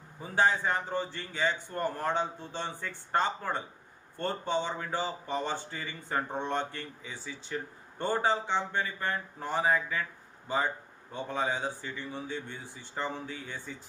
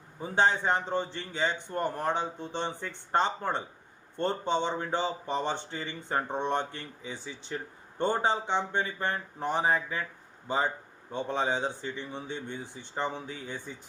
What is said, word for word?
Hyundai Santro Jing X O model two thousand six top model. four power window, power steering, central locking, A C chill. Total company paint, non-accident, but lopala leather seating undi, music system undi, A C